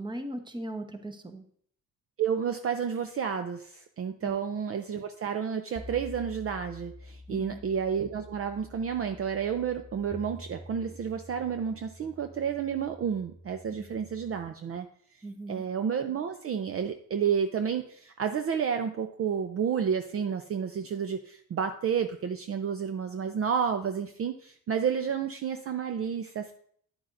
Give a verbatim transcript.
Mãe ou tinha outra pessoa? Eu meus pais são divorciados, então eles se divorciaram, eu tinha três anos de idade, e na e aí nós morávamos com a minha mãe, então era eu, o meu ir o meu irmão tinha quando eles se divorciaram, meu irmão tinha cinco, eu três, a minha irmã um, essa é a diferença de idade, né. Uhum. Eh, o meu irmão, assim, ele ele também às vezes ele era um pouco bully, assim, no assim, no sentido de bater, porque ele tinha duas irmãs mais novas, enfim, mas ele já não tinha essa malícia